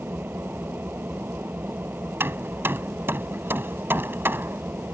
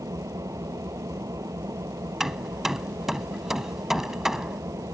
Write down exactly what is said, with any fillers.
(no speech)